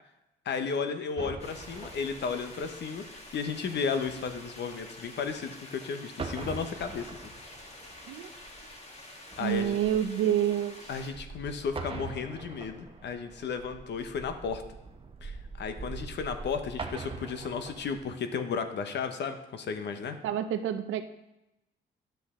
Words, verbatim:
Aí ele olha, eu olho pra cima, ele tá olhando pra cima, e a gente vê a luz fazendo os movimentos bem parecidos com o que eu tinha visto, em cima da nossa cabeça. Assim. Aí a gente, Meu Deus. a gente começou a ficar morrendo de medo, aí a gente se levantou e foi na porta. Aí quando a gente foi na porta, a gente pensou que podia ser nosso tio, porque tem um buraco da chave, sabe? Consegue imaginar? Tava tentando pre...